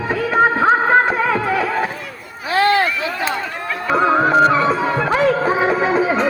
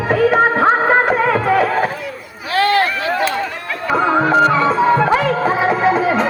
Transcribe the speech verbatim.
এই